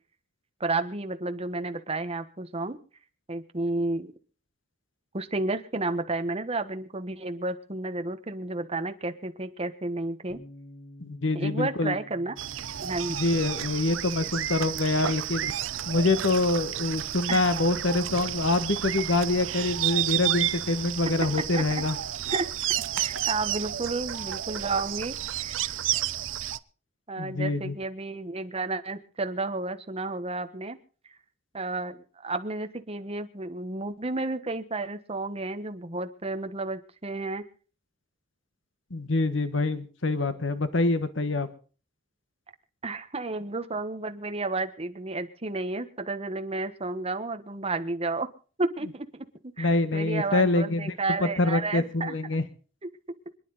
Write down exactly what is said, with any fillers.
पर आप भी मतलब जो मैंने बताए हैं आपको सॉन्ग कि कुछ सिंगर्स के नाम बताए मैंने, तो आप इनको भी एक बार सुनना जरूर, फिर मुझे बताना कैसे थे कैसे नहीं थे। जी जी एक बार बिल्कुल। ट्राई करना। हाँ जी। जी ये तो मैं सुनता रहूँगा यार, लेकिन मुझे तो अ, सुनना है बहुत सारे सॉन्ग। आप भी कभी गा दिया करिए, मुझे मेरा भी इंटरटेनमेंट वगैरह होते रहेगा। हाँ बिल्कुल, बिल्कुल गाऊंगी। अ, जी जैसे जी। कि अभी एक गाना चल रहा होगा, सुना होगा आपने। अ, आपने जैसे केजीएफ मूवी में भी कई सारे सॉन्ग हैं जो बहुत अ, मतलब अच्छे हैं। जी जी भाई, सही बात है, बताइए बताइए आप। एक दो सॉन्ग, बट मेरी आवाज इतनी अच्छी नहीं है, पता चले मैं सॉन्ग गाऊं और तुम भागी जाओ। नहीं मेरी नहीं, सह आवाज बहुत लेंगे, दिल पे बेकार है पत्थर यार रख के ऐसा। सुन लेंगे।